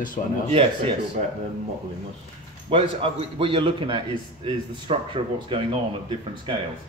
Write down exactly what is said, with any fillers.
This one, what's yes, special yes. about the modelling? What's... Well, it's, uh, what you're looking at is is the structure of what's going on at different scales.